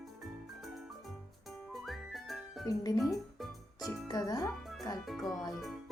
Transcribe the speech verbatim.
పిండిని చిక్కగా కలుపుకోవాలి.